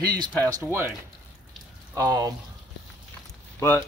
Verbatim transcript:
he's passed away. Um, but